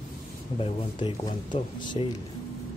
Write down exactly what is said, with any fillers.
Buy one take one to sale.